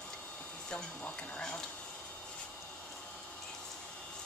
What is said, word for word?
Film him walking around.